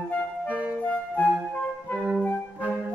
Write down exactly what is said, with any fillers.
(no speech)